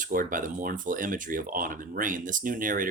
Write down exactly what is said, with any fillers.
underscored by the mournful imagery of autumn and rain, this new narrator